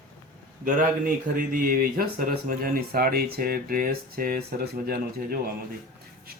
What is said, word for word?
ગરાગની ખરીદી એવી છે. સરસ મજાની સાડી છે, ડ્રેસ છે, સરસ મજાનું છે. જો આમાંથી